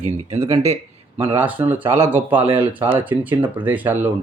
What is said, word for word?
జరిగింది. ఎందుకంటే మన రాష్ట్రంలో చాలా గొప్ప ఆలయాలు చాలా చిన్న చిన్న ప్రదేశాల్లో ఉంటాయి.